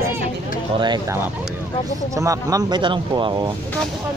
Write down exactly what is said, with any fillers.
Correct, tama po yun. So ma'am, may tanong po ako.